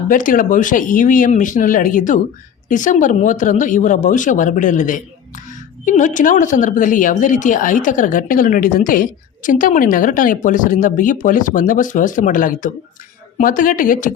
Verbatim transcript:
ಅಭ್ಯರ್ಥಿಗಳ ಭವಿಷ್ಯ E V M ಮಿಷನಲ್ಲಿ ಅಡಗಿದ್ದು December ಮೂವತ್ತರಂದು ಇವರ ಭವಿಷ್ಯ ಹೊರಬಿಡಲಿದೆ. ಇನ್ನು ಚುನಾವಣಾ ಸಂದರ್ಭದಲ್ಲಿ ಯಾವುದೇ ರೀತಿಯ ಅಹಿತಕರ ಘಟನೆಗಳು ನಡೆದಂತೆ ಚಿಂತಾಮಣಿ ನಗರ ಠಾಣೆ ಪೊಲೀಸರಿಂದ ಬಿಗಿ ಪೊಲೀಸ್ ಬಂದೋಬಸ್ತ್ ವ್ಯವಸ್ಥೆ ಮಾಡಲಾಗಿತ್ತು. ಮತಗಟ್ಟೆಗೆ ಚಿಕ್ಕ